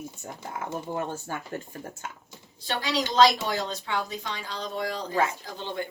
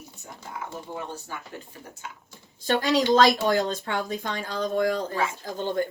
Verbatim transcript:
Olive oil is not good for the top. So any light oil is probably fine. Olive oil is right. a little bit